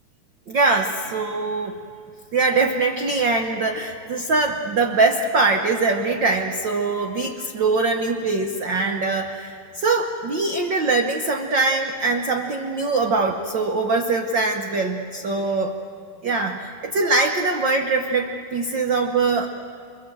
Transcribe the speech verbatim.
Yeah, so yeah, definitely, and the, this are the best part is every time. So we explore a new place, and uh, so we end up learning sometime and something new about so ourselves as well. So yeah, it's a like the world reflect pieces of. Uh,